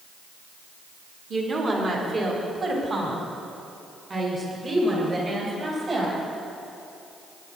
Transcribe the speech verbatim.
You know I might feel put upon. I used to be one of the ants myself.